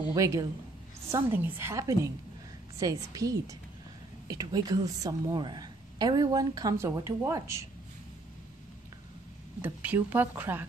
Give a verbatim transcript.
Wiggle. Something is happening, says Pete. It wiggles some more. Everyone comes over to watch. The pupa crack